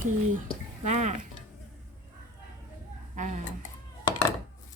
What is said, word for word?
คือว่าอ่า